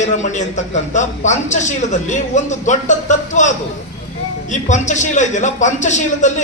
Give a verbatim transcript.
ರಮಣಿ ಅಂತಕ್ಕಂಥ ಪಂಚಶೀಲದಲ್ಲಿ ಒಂದು ದೊಡ್ಡ ತತ್ವ ಅದು. ಈ ಪಂಚಶೀಲ ಇದೆಯಲ್ಲ, ಪಂಚಶೀಲದಲ್ಲಿ